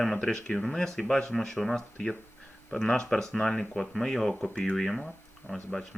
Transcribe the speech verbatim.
Трішки вниз і бачимо, що у нас тут є наш персональний код. Ми його копіюємо. Ось бачимо,